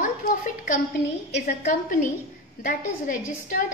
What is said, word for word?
Non-profit company is a company that is registered